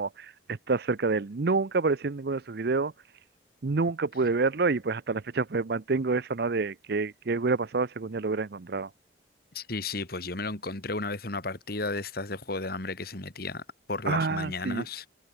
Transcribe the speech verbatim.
está cerca de él. Nunca apareció en ninguno de sus videos, nunca pude verlo y pues hasta la fecha pues mantengo eso, ¿no? De que, que hubiera pasado si algún día lo hubiera encontrado. Sí, sí, pues yo me lo encontré una vez en una partida de estas de Juego del Hambre que se metía por las Ah, sí, mañanas.